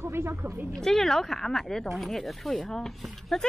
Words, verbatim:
后备箱可费劲。这是老卡买的东西，你给他退哈。那这